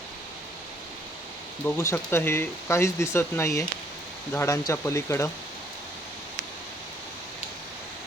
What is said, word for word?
बघू शकता हे काहीच दिसत नाही आहे झाडांच्या पलीकडं.